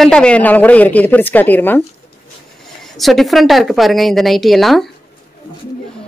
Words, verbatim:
டிஃபரெண்டா வேணும்னாலும் கூட இருக்கு. இது பிரிச்சு காட்டிடுமா. ஸோ டிஃப்ரெண்டா இருக்கு பாருங்க இந்த நைட்டி எல்லாம்.